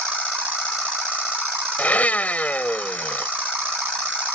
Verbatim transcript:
(no speech)